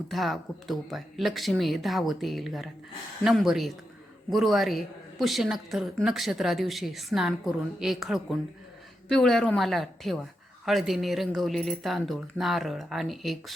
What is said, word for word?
दहा गुप्त उपाय. लक्ष्मी धावत येईल घरात. नंबर एक, गुरुवारी पुष्य नक्षत्र नक्षत्रा दिवशी स्नान करून एक हळकुंड पिवळ्या रुमालात ठेवा. हळदीने रंगवलेले तांदूळ, नारळ आणि एक